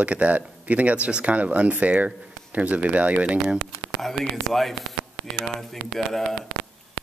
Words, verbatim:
Look at that. Do you think that's just kind of unfair in terms of evaluating him? I think it's life. You know, I think that uh,